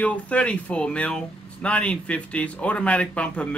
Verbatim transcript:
thirty-four mil, nineteen fifties, automatic bumper